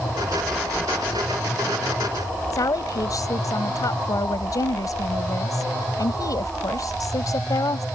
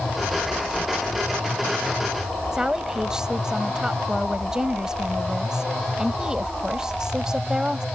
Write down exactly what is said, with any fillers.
Sally Page sleeps on the top floor where the janitor's family lives, and he, of course, sleeps up there also.